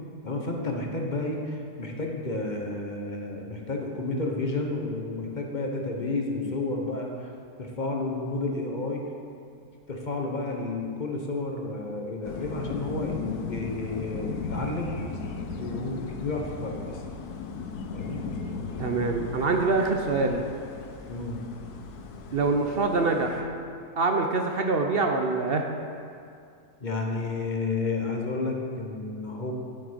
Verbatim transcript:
تمام. فانت محتاج بقى ايه، محتاج آه، محتاج كمبيوتر فيجن، ومحتاج بقى داتا بيز وصور بقى ترفع له موديل اي اي، ترفع له بقى ال- كل صور آه، يقدمها عشان هو ي- ي- يتعلم ويعرف كويس. تمام. انا عندي بقى اخر سؤال، لو المشروع ده نجح اعمل كذا حاجه وابيع ولا لا؟ يعني عايز اقول لك ان هو